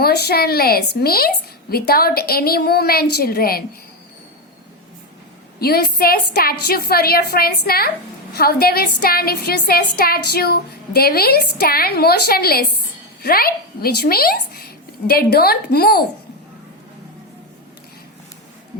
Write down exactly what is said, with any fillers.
Motionless means without any movement, children. You will say statue for your friends now. How they will stand if you say statue? They will stand motionless, right? Which means they don't move.